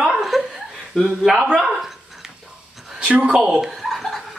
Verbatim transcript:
Labra? Too cold.